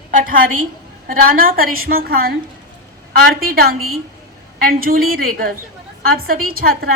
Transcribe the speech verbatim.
Athari, Rana Karishma Khan, Aarti Dangi and Jully Regar. आप सभी छात्रा